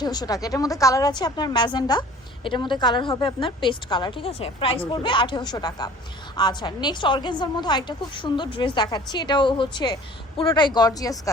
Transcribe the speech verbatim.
আঠারোশো টাকা। এটার মধ্যে কালার আছে আপনার ম্যাজেন্ডা, এটার মধ্যে কালার হবে আপনার পেস্ট কালার, ঠিক আছে? প্রাইস পড়বে আঠারোশো টাকা। আচ্ছা, নেক্সট অর্গানজার মধ্যে আরেকটা খুব সুন্দর ড্রেস দেখাচ্ছি, এটাও হচ্ছে পুরোটাই গর্জিয়াস।